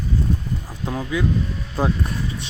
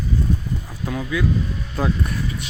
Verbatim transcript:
Автомобіль так